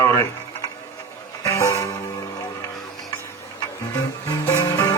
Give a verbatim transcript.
ಅವ್ರಿ